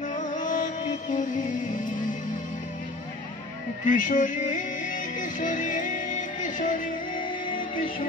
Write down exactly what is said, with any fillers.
Kishori Kishori Kishori Kishori